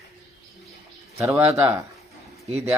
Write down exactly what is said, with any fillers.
తర్వాత ఈ